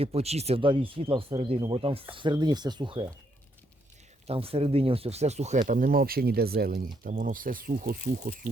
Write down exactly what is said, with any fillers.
І почистив, дав їй світла всередину, бо там всередині все сухе. Там всередині все, все сухе, там нема взагалі ніде зелені. Там воно все сухо, сухо, сухо.